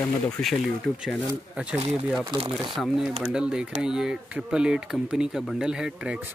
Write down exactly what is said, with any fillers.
Ahmad official YouTube channel. अच्छा जी, अभी आप लोग मेरे सामने बंडल देख रहे हैं, ये ट्रिपल एट कंपनी का बंडल है ट्रैक